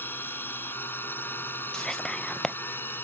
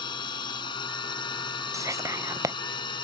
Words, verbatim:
This guy out.